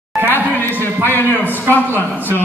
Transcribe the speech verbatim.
Catherine is a pioneer of Scotland, so